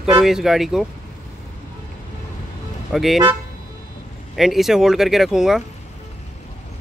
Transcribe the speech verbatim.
करो इस गाड़ी को अगेन एंड इसे होल्ड करके रखूँगा